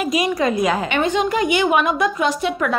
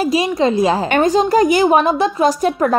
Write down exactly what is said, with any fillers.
Gain कर लिया है। Amazon का ये one of the trusted product